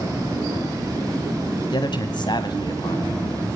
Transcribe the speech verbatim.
The other two had savagely good marketing.